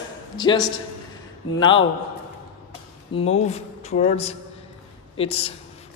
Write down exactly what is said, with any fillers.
Just now move towards its